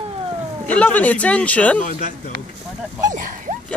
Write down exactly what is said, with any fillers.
You're loving the attention. I don't mind that dog. I don't mind. Hello.